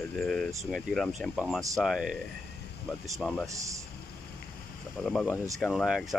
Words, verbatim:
Ada Sungai Tiram, Sempang Masai, Batis sembilan belas. Siapa kabar, konsisten like.